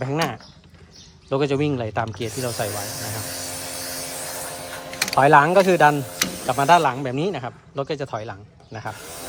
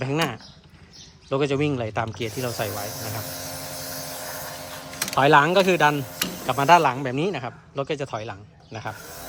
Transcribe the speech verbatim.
ข้างหน้าเราก็จะวิ่งไหลตามเกียร์ที่เราใส่ไว้นะครับถอยหลังก็คือดันกลับมาด้านหลังแบบนี้นะครับรถก็จะถอยหลังนะครับ